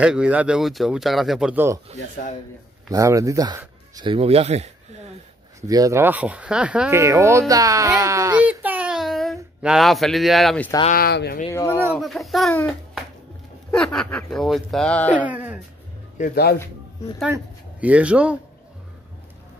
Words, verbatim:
Eh, cuídate mucho, muchas gracias por todo. Ya sabes, viejo. Nada, Brendita, seguimos viaje. No. Día de trabajo. ¡Qué onda! ¡Eh, Nada, feliz día de la amistad, mi amigo. Bueno, ¿cómo estás? ¿Cómo estás? ¿Qué tal? ¿Cómo estás? ¿Y eso?